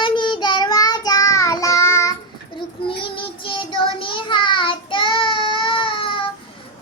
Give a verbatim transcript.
आणि दरवाजाला रुक्मिणीचे दोन्ही हात